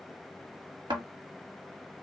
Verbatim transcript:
(no speech)